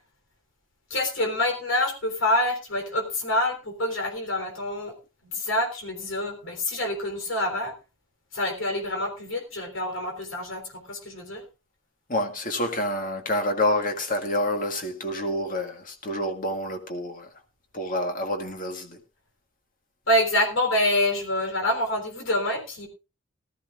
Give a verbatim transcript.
qu'est-ce que maintenant je peux faire qui va être optimal pour pas que j'arrive dans, mettons, dix ans, puis je me dise, ah, ben si j'avais connu ça avant, ça aurait pu aller vraiment plus vite, puis j'aurais pu avoir vraiment plus d'argent. Tu comprends ce que je veux dire? Ouais, c'est sûr qu'un qu'un regard extérieur, là, c'est toujours, euh, c'est toujours bon là, pour, pour euh, avoir des nouvelles idées. Ouais, exact. Bon, ben, je vais, je vais aller à mon rendez-vous demain, puis